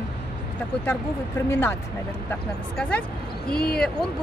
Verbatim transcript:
такой торговый променад, наверное, так надо сказать. И он был